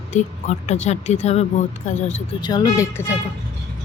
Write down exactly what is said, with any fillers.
ঘরটা ঝাড় দিতে হবে, বহুত কাজ আছে। তো চলো দেখতে থাকো।